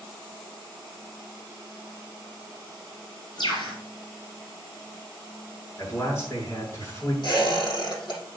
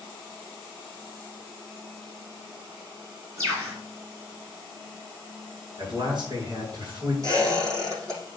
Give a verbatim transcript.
At last they had to flee.